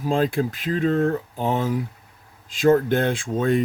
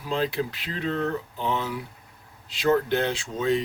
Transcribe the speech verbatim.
my computer on short dash wave